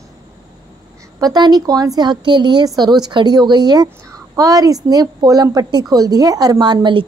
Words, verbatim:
पता नहीं कौन से हक के लिए सरोज खड़ी हो गई है और इसने पोलम पट्टी खोल दी है अरमान मलिक